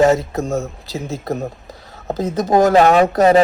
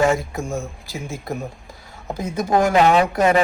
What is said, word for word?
വിചാരിക്കുന്നതും ചിന്തിക്കുന്നതും. അപ്പോൾ ഇതുപോലെ ആൾക്കാർ